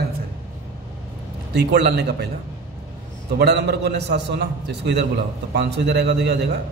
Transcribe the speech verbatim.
Answer. तो equal डालने का पहला, तो बड़ा नंबर कौन है सात सौ ना, तो इसको इधर बुलाओ, तो पाँच सौ इधर आएगा तो क्या आ जाएगा